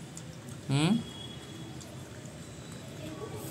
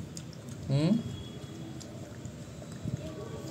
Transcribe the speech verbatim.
हम्म